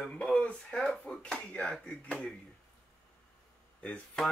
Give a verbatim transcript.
The most helpful key I could give you is find